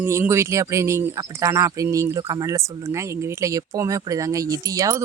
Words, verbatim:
எங்கள் வீட்லேயே அப்படி நீங்க அப்படித்தானா அப்படின்னு நீங்களும் கமெண்டில் சொல்லுங்கள். எங்கள் வீட்டில் எப்போவுமே அப்படிதாங்க. எதையாவது